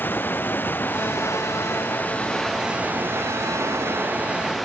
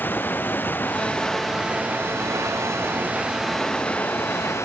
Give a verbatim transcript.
(no speech)